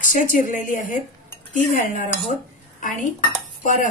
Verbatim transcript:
द्राक्ष चिरलेली आहेत ती घालणार आहोत आणि परत